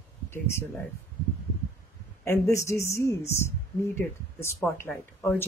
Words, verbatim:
takes your life. And this disease needed the spotlight urgently.